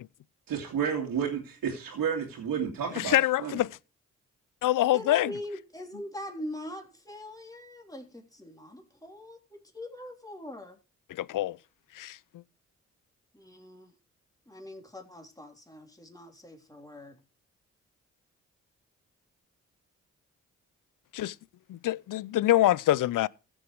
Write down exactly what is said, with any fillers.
The square wooden. It's square and it's wooden. Talk about set her up for the. Know the whole but thing. I mean, isn't that not failure? Like it's not a pole. What's he there for? Like a pole. Yeah. I mean, Clubhouse thought so. She's not safe for work. Just the, the, the nuance doesn't matter.